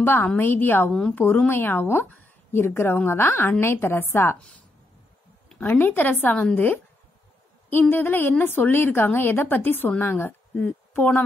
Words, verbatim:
ரொம்ப அமைதியாகவும் பொறுமையாகவும் இருக்கிறவங்க தான் அன்னை தெரசா. அன்னை தெரசா வந்து இந்த இதுல என்ன சொல்லியிருக்காங்க, எதை பத்தி சொன்னாங்க போன